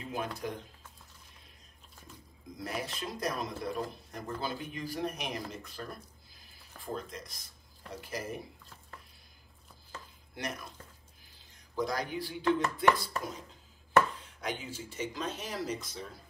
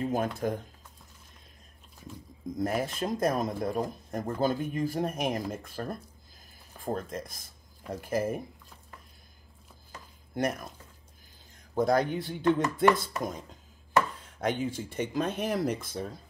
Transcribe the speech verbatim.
You want to mash them down a little, and we're going to be using a hand mixer for this, okay? Now, what I usually do at this point, I usually take my hand mixer